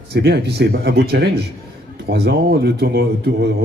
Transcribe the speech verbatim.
C'est bien, et puis c'est un beau challenge. Trois ans, le tour... tour